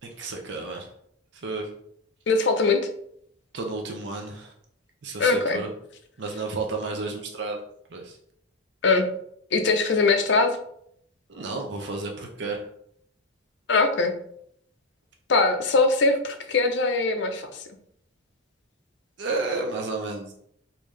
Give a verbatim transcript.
Ai, que sacana, mano. Foi. Ainda te falta muito? Estou no último ano, Ok. licenciatura, mas ainda falta mais dois de mestrado, por isso. Ah. E tens que fazer mestrado? Não, vou fazer porque quero. Ah, ok. Pá, só ser porque quer já é mais fácil. É, mais ou menos.